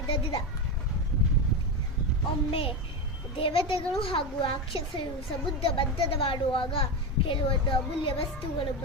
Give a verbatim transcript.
ಗದಿದ ಒಮ್ಮೆ ದೇವತೆಗಳು ಹಾಗೂ ರಾಕ್ಷಸರು ಸಮುದ್ರ ಮಂಥನ ಮಾಡುವಾಗ ಕೆಲವೊಂದು ಅಮೂಲ್ಯ ವಸ್ತುಗಳು